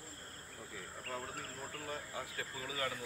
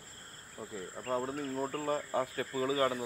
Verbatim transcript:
okay, അപ്പോൾ അവിടെ നിന്ന് ഇങ്ങോട്ടുള്ള ആ സ്റ്റെപ്പുകൾ കാണുന്നത്